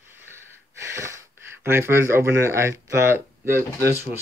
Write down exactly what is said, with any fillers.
When I first opened it, I thought that this was